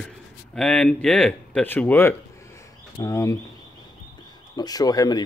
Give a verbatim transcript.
And yeah, that should work. Um, not sure how many